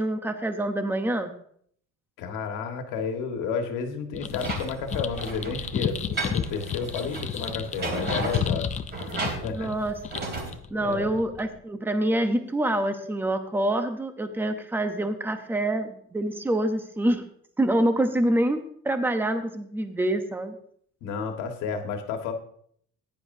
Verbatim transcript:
um cafezão da manhã? Caraca, eu, eu às vezes não tenho esse hábito de tomar café não, mas eu nem esqueço. Quando eu percebo, eu falei de tomar café, mas é Nossa. Não, É, eu, assim, pra mim é ritual, assim, eu acordo, eu tenho que fazer um café delicioso, assim, senão eu não consigo nem trabalhar, não consigo viver, sabe? não, tá certo, mas tá falando